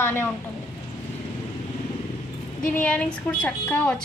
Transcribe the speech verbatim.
బాగానే ఉంటుంది. దీని ఇయర్ రింగ్స్ కూడా చక్కగా వచ్చాయి.